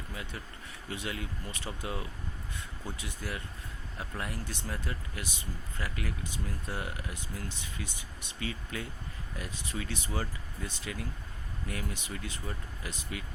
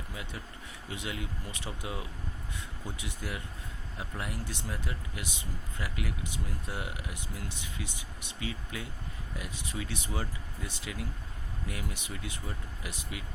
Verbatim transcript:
method. Usually most of the coaches they are applying this method as frag leg. It means the it means speed play. A Swedish word. This training name is Swedish word. A speed